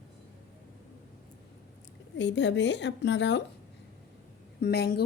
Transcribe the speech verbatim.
এইভাবে আপনারাও ম্যাঙ্গো